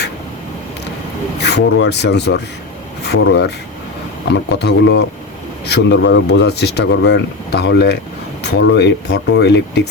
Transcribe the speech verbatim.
Four war sensor, four war. আমার কথাগুলো সুন্দরভাবে বোঝার চেষ্টা করবেন, তাহলে ফলো ফটো ইলেকট্রিক